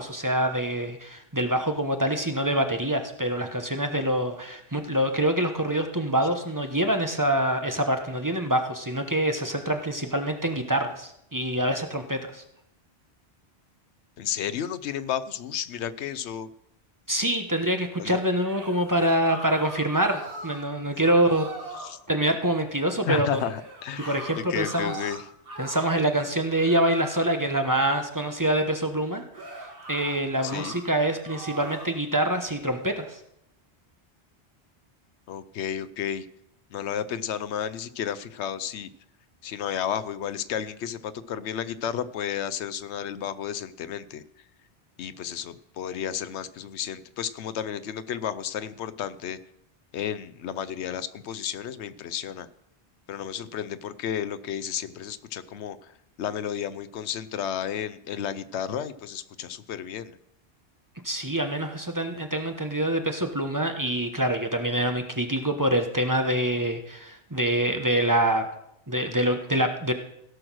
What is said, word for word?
o sea, de, del bajo como tal y sino de baterías, pero las canciones de los... Lo, creo que los corridos tumbados no llevan esa, esa parte, no tienen bajos, sino que se centran principalmente en guitarras y a veces trompetas. ¿En serio no tienen bajos? Ush, mira que eso... Sí, tendría que escuchar Oye, de nuevo como para, para confirmar. No, no, no quiero terminar como mentiroso, pero si por ejemplo ok, ok, pensamos, ok. pensamos en la canción de Ella Baila Sola, que es la más conocida de Peso Pluma, eh, la Sí, música es principalmente guitarras y trompetas. ok, ok. No lo había pensado, no me había ni siquiera fijado si, si no había bajo. Igual es que alguien que sepa tocar bien la guitarra puede hacer sonar el bajo decentemente. Y pues eso podría ser más que suficiente. Pues como también entiendo que el bajo es tan importante en la mayoría de las composiciones, me impresiona. Pero no me sorprende porque lo que dice siempre se escucha como la melodía muy concentrada en, en la guitarra y pues se escucha súper bien. Sí, al menos eso ten- tengo entendido de Peso Pluma y claro, yo también era muy crítico por el tema de, de, de la, de, de lo- de la, de